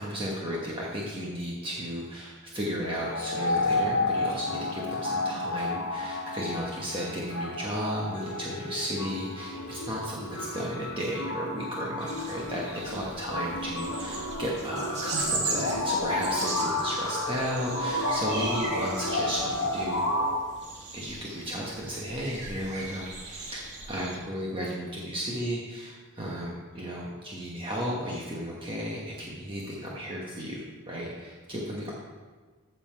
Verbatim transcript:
one hundred percent agree with you. I think you need to figure it out sooner than later, but you also need to give them some time because, you know, like you said, getting a new job, moving to a new city, it's not something that's done in a day or a week or a month, right? That takes a lot of time to get uh, accustomed to that. So perhaps they're feeling stressed out. So maybe one suggestion you could do is you could reach out to them and say, hey, you know, like, um, I'm really glad you moved to a new city. Um, you know, do you need any help? Are you feeling okay? If you need anything, I'm here for you, right? Give them the